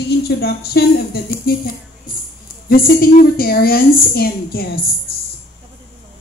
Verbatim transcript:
the introduction of the dignitaries, visiting Rotarians, and guests.